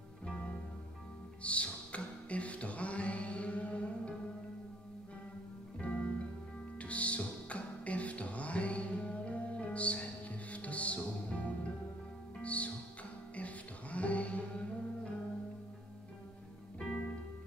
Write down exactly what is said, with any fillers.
Sukker efter regn, du sukker efter regn, salt efter sol, sukker efter regn.